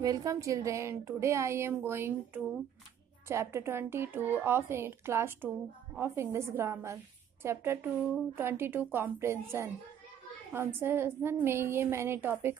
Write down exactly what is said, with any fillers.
Welcome children. Today I am going to chapter twenty-two of class two of English grammar. Chapter two twenty-two comprehension. Comprehension में ये मैंने topic